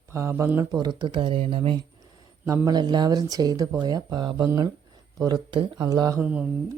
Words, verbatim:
പാപങ്ങൾ പുറത്തു തരണമേ. നമ്മളെല്ലാവരും ചെയ്തു പോയ പാപങ്ങൾ പുറത്ത് അള്ളാഹു